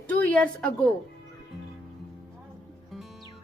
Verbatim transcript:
two years ago.